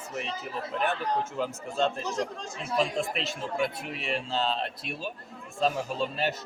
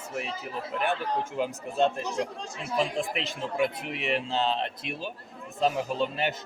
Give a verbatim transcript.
своє тіло в порядок. Хочу вам сказати, що він фантастично працює на тіло. І саме головне,